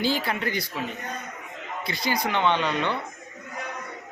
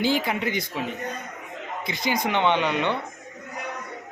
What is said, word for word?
నీ కంట్రీ తీసుకోండి, క్రిస్టియన్స్ ఉన్న వాళ్ళల్లో